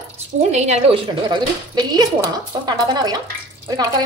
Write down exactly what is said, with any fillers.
Spoon നെയ്യ് ഞാനിവിടെ ഒഴിച്ചിട്ടുണ്ട് കേട്ടോ. ഇതൊരു വലിയ സ്പൂണാണ്, അപ്പം കണ്ടാൽ തന്നെ അറിയാം. ഒരു കണക്കറിയാം